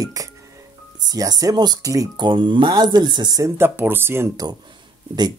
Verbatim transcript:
Si hacemos clic con más del sesenta por ciento de